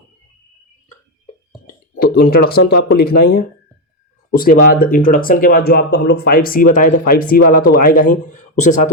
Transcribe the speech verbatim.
तो इंट्रोडक्शन तो आपको लिखना ही है। उसके बाद इंट्रोडक्शन के बाद जो आपको हम लोग फाइव सी बताए थे, फाइव सी वाला तो आएगा ही, उसके साथ